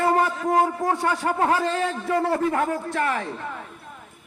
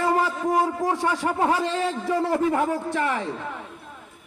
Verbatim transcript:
মোহাম্মদপুর পোরশা সাপাহারে একজন অভিভাবক চাই।